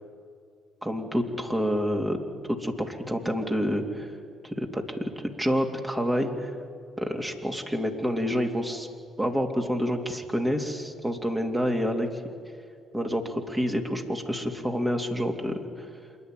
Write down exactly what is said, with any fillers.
comme d'autres euh, d'autres opportunités en termes de, de, bah de, de job, de travail. Euh, je pense que maintenant, les gens ils vont avoir besoin de gens qui s'y connaissent dans ce domaine-là et voilà, qui, dans les entreprises et tout. Je pense que se former à ce genre de,